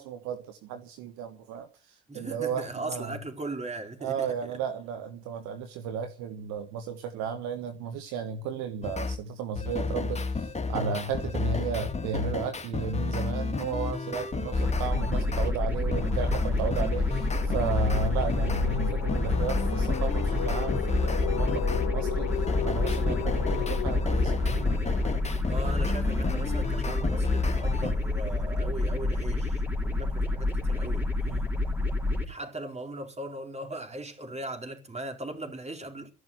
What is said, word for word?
مقدس محدش يجي جنبه، فاهم؟ اللي هو اصل احنا اكل كله يعني. اه يعني لا لا، انت ما تقلبش في الاكل المصري بشكل عام، لان ما فيش يعني كل الستات المصريه اتربت على حته ان هي بيعملوا اكل من زمان، هو نفس الاكل نفس الطعم الناس متعوده عليه والرجاله كانت متعوده عليه. فلا يعني فكره الاختلاف في الثقافه بشكل عام في المطبخ المصري انا شايف ان هي ممكن حاجه كويسه. اه انا شايف ان احنا مثلا كشعب مصري بنقدر قوي قوي العيش، بناكل حاجات كتير قوي. حتى لما قمنا بصورنا قلنا هو عيش حريه عداله اجتماعيه، طلبنا بالعيش قبل